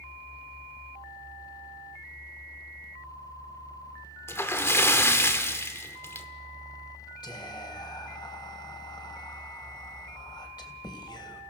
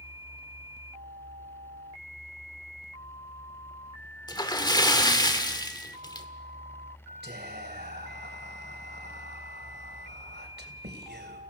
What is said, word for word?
Dare to be you.